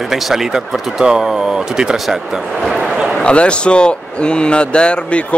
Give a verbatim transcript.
in salita per tutto, tutti i tre set. Adesso un derby con